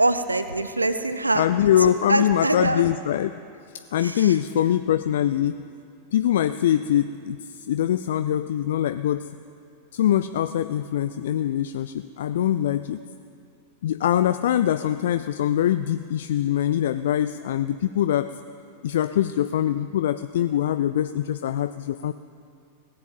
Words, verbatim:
And your family matter days, right? And the thing is, for me personally, people might say it, it, it's, it doesn't sound healthy, it's not like, but too much outside influence in any relationship, I don't like it. I understand that sometimes for some very deep issues, you might need advice, and the people that, if you are close to your family, the people that you think will have your best interests at heart is your family.